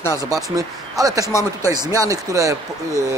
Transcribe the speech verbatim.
Zobaczmy, ale też mamy tutaj zmiany, które